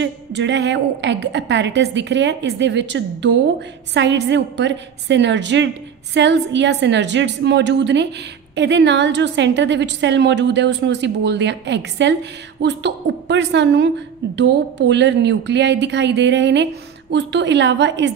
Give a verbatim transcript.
ਜਿਹੜਾ ਹੈ ਉਹ ਐਗ ਐਪੈਰੇਟਸ ਦਿਖ ਰਿਹਾ ਹੈ। ਇਸ ਦੇ ਵਿੱਚ ਦੋ ਸਾਈਡਸ ਦੇ ਉੱਪਰ ਸਿਨਰजिड ਸੈਲਸ ਜਾਂ ਸਿਨਰजिड्स ਮੌਜੂਦ ਨੇ। ਇਹਦੇ ਨਾਲ ਜੋ ਸੈਂਟਰ ਦੇ ਵਿੱਚ ਸੈੱਲ ਮੌਜੂਦ ਹੈ ਉਸ ਨੂੰ ਅਸੀਂ ਬੋਲਦੇ ਹਾਂ ਐਗ ਸੈੱਲ। ਉਸ ਤੋਂ ਉੱਪਰ ਸਾਨੂੰ ਦੋ ਪੋਲਰ ਨਿਊਕਲੀਆਈ ਦਿਖਾਈ ਦੇ ਰਹੇ ਨੇ। ਉਸ ਤੋਂ ਇਲਾਵਾ ਇਸ